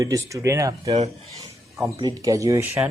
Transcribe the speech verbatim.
Student after complete graduation